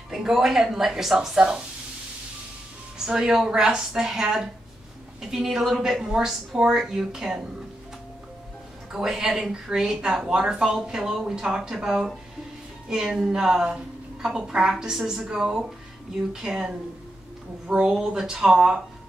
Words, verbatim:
then go ahead and let yourself settle. So you'll rest the head. If you need a little bit more support, you can go ahead and create that waterfall pillow we talked about in uh, a couple practices ago. You can roll the top